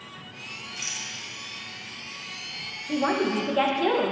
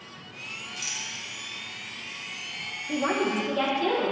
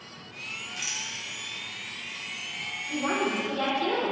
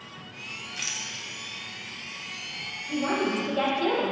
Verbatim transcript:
We want him to forget too.